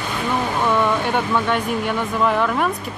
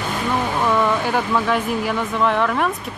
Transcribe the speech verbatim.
Ну, этот магазин я называю армянский,